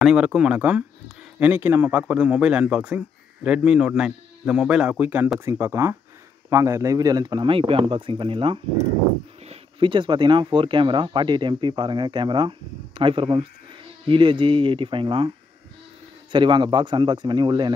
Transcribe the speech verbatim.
அனைவருக்கும் வணக்கம். இன்றைக்கி நம்ம பார்க்க போகிறது mobile unboxing. Redmi note nine இந்த மொபைல் குயிக் அன்பாக்சிங் பார்க்கலாம் வாங்க. லைவ் வீடியோ லென்த் பண்ணாமல் இப்போ அன்பாக்சிங் பண்ணிடலாம். ஃபீச்சர்ஸ் பார்த்தீங்கன்னா four camera, forty eight MP பாருங்கள் camera, high performance helio G eighty ஃபைவ்ங்களாம். சரி வாங்க பாக்ஸ் அன்பாக்சிங் பண்ணி உள்ளே என்ன